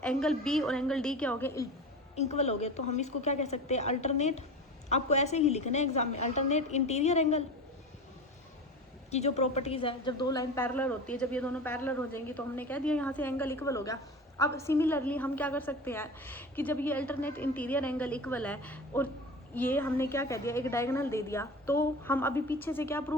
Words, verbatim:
Angle B और angle D क्या हो गया, इक्वल हो गया, तो हम इसको क्या कह सकते हैं, अल्टरनेट, आपको ऐसे ही लिखना है एग्जाम में, अल्टरनेट इंटीरियर एंगल की जो प्रॉपर्टीज़ है, जब दो लाइन पैरेलल होती है, जब ये दोनों पैरेलल हो जाएंगी तो हमने कह दिया यहाँ से एंगल इक्वल हो गया। अब सिमिलरली हम क्या कर सकते हैं कि जब ये अल्टरनेट इंटीरियर एंगल इक्वल है और ये हमने क्या कह दिया, एक डायगोनल दे दिया, तो हम अभी पीछे से क्या प्रूव